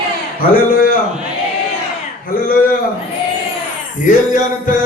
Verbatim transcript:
హల్లెలూయా హల్లెలూయా. ఏలియాను